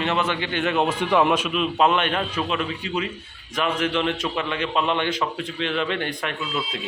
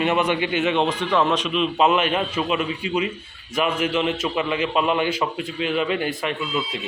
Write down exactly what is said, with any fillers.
ভাঙ্গা বাজার গেট এই জায়গায় অবস্থিত। আমরা শুধু পাল্লাই না, চৌকাটও বিক্রি করি। যার যে ধরনের চৌকাট লাগে, পাল্লা লাগে, সব কিছু পেয়ে যাবেন এই সাইফুল ডোর থেকে।